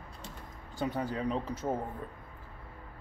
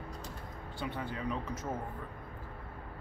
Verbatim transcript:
sometimes you have no control over it.